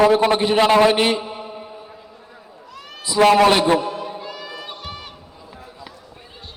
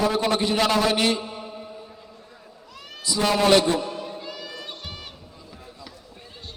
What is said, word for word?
তবে কোনো কিছু জানা হয়নি। আসসালামু আলাইকুম।